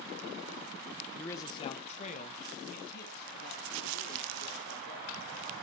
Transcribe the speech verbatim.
There is a south trail.